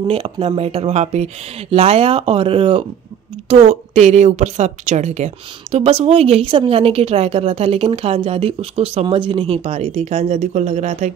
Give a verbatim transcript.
ने अपना मैटर वहाँ पे लाया और तो तेरे ऊपर सब चढ़ गया। तो बस वो यही समझाने की ट्राई कर रहा था, लेकिन खानजादी उसको समझ नहीं पा रही थी। खानजादी को लग रहा था